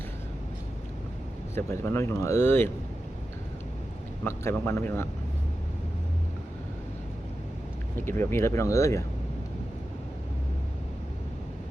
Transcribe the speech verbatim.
เสียบไข่มันน้อยหน่อยเอ้ยมักไข่มักมันนะพี่น้องนะให้กินแบบนี้แล้วพี่น้องเอ้ย